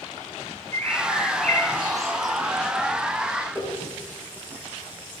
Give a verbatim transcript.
(no speech)